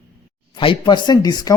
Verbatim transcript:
five percent discount